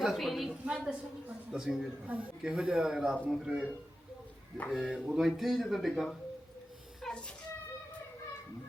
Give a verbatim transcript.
ਮੈਂ ਦੱਸੂਗੀ ਦੱਸੂਗੀ ਕਿਹੋ ਜਿਹਾ ਰਾਤ ਨੂੰ ਫਿਰ ਉਦੋਂ ਇੱਥੇ ਹੀ ਜਦੋਂ ਡਿੱਗਾ